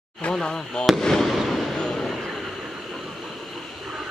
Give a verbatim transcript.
Come on, Nana.